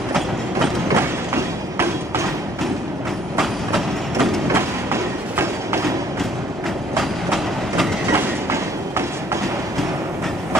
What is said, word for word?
(no speech)